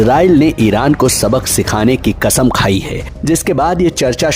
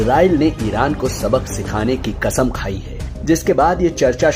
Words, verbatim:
Israel ने Iran को सबक सिखाने की कसम खाई है, जिसके बाद ये चर्चा